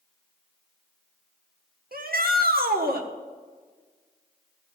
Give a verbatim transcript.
No!